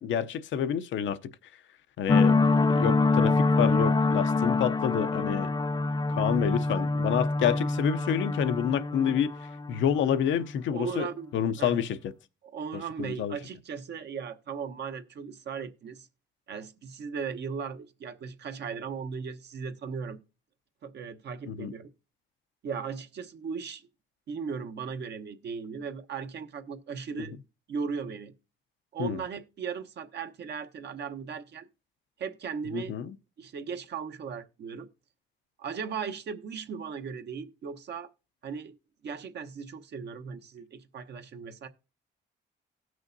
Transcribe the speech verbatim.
Gerçek sebebini söyleyin artık. Hani, yok trafik var, yok lastiğin patladı. Hani, Kaan Bey lütfen bana artık gerçek sebebi söyleyin ki hani bunun hakkında bir yol alabilelim. Çünkü burası Onurhan, kurumsal bir evet. şirket. Onurhan Bey açıkçası ya tamam madem çok ısrar ettiniz. Yani siz de yıllar yaklaşık kaç aydır ama ondan önce sizi de tanıyorum. Ta, e, takip ediyorum. Ya açıkçası bu iş bilmiyorum bana göre mi değil mi ve erken kalkmak aşırı Hı-hı. yoruyor beni. Ondan Hı-hı. hep bir yarım saat ertele ertele alarmı derken hep kendimi Hı-hı. işte geç kalmış olarak buluyorum. Acaba işte bu iş mi bana göre değil yoksa hani gerçekten sizi çok seviyorum hani sizin ekip arkadaşlarım vesaire.